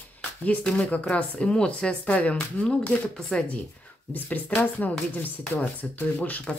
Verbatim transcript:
Если мы как раз эмоции оставим, ну, где-то позади, беспристрастно увидим ситуацию, то и больше